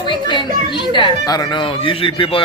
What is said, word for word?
We can eat that. I don't know. Usually people